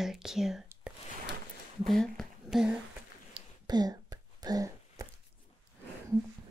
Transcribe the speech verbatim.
So cute. Boop, boop, boop, boop.